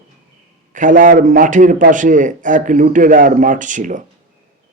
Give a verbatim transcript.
খেলার মাঠের পাশে এক লুটেরার মাঠ ছিল।